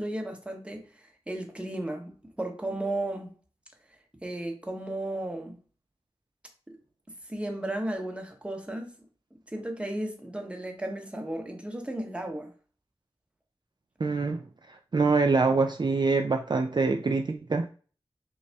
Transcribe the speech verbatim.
influye bastante el clima, por cómo, eh, cómo siembran algunas cosas. Siento que ahí es donde le cambia el sabor, incluso hasta en el agua. Mm, no, el agua sí es bastante crítica.